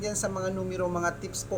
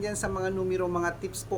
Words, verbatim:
Yan sa mga numero, mga tips po